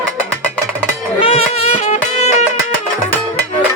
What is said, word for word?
(no speech)